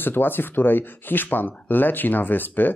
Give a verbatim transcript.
W sytuacji, w której Hiszpan leci na wyspy,